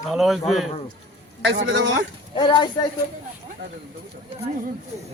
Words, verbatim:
ভালো হয়েছে।